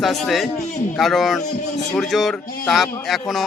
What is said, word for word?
আস্তে আস্তে, কারণ সূর্যর তাপ এখনো